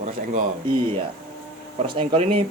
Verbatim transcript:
Poros engkol. Iya. Poros engkol ini